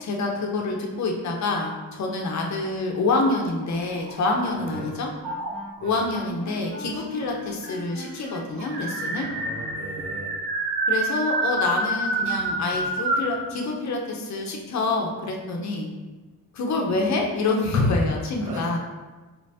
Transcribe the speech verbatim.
제가 그거를 듣고 있다가 저는 아들 오 학년인데 저학년은 아니죠. 오 학년인데 기구 필라테스를 시키거든요, 레슨을. 아 네. 그래서 "어 나는 그냥 아예 기구 필라 기구 필라테스 시켜." 그랬더니 "그걸 왜 해?" 이러는 거예요 친구가.